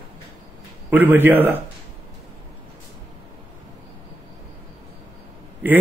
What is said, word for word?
ഒരു മര്യാദ